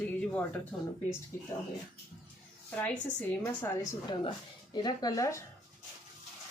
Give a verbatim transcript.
ਜੀ ਬਾਰਡਰ ਤੁਹਾਨੂੰ ਪੇਸਟ ਕੀਤਾ ਹੋਇਆ। ਪ੍ਰਾइस सेम है सारे सूटों का। ਇਹਦਾ कलर